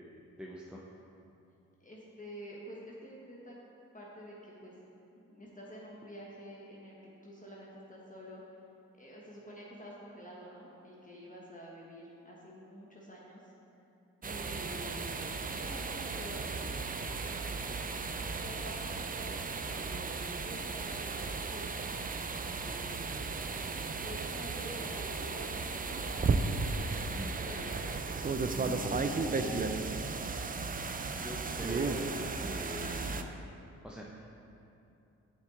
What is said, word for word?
te gustó? Este, pues es que es esta parte de que pues estás en un viaje en el que tú solamente estás solo. Eh, se suponía que estabas congelado, ¿no? Y que ibas a vivir así muchos años. Eh, sí, sí me quedó, me llamó mucho la atención y es una serie que es una serie de Netflix. So, das war das Eichenbettchen. So. O sea,